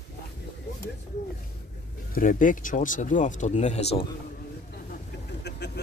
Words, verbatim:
Ребек чорсаду ҳафтоду нӯ ҳазор